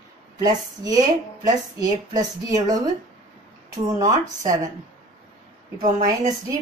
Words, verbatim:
plus a plus a plus d எவ்வளவு two oh seven. இப்போ minus d